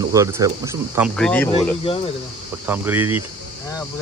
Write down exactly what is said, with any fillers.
Noktaları detaya bak. Nasıl tam gri değil mi böyle? Bak tam gri değil.